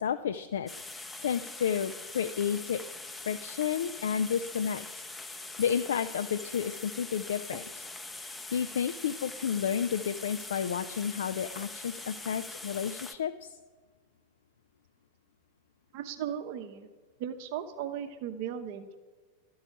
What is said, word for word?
Selfishness tends to create friction and disconnect. The impact of the two is completely different. Do you think people can learn the difference by watching how their actions affect relationships? Absolutely. The results always reveal the intent.